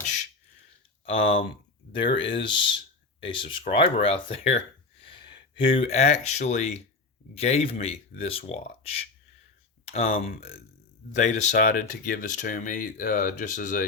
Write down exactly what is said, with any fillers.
um, there is a subscriber out there who actually gave me this watch. Um, they decided to give this to me uh, just as a